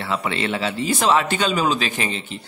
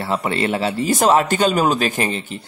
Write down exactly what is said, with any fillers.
यहाँ पर ए लगा दी। ये सब आर्टिकल में हम लोग देखेंगे कि